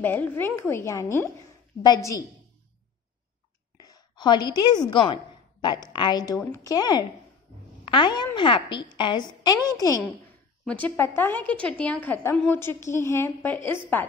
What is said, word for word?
Bell ring हुई यानी बजी। Holiday is gone, but I don't care. I am happy as anything. मुझे पता है कि छुट्टियां ख़त्म हो चुकी हैं, पर इस बात